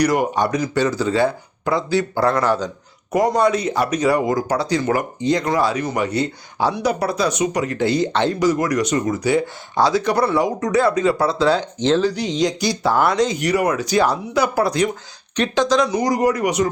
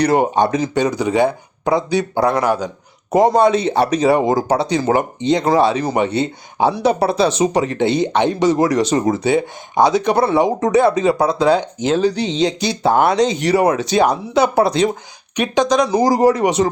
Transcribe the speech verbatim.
hero அப்படின்னு பேர் எடுத்திருக்க பிரதீப் ரங்கநாதன் கோமாளி அப்படிங்கிற ஒரு படத்தின் மூலம் இயக்குனர் அறிமுகமாகி அந்த படத்தை சூப்பர் ஹிட் ஆகி ஐம்பது கோடி வசூல் கொடுத்து அதுக்கப்புறம் லவ் டுடே அப்படிங்கிற படத்தில் எழுதி இயக்கி தானே ஹீரோவை அடித்து அந்த படத்தையும் கிட்டத்தட்ட நூறு கோடி வசூல்